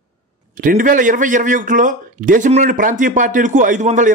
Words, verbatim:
రెండు వేల ఇరవై ఇరవై ఒకటిలో దేశంలోని ప్రాంతీయ పార్టీలకు ఐదు వందల